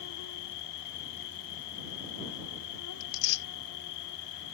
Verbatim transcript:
(no speech)